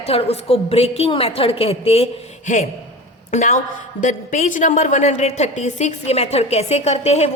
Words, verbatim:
Method, उसको breaking method कहते हैं। Now the page number one hundred thirty six ये मेथड कैसे करते हैं